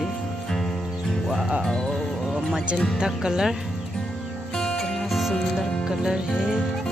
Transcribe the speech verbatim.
Wow, magenta colour, इतना सुंदर colour है।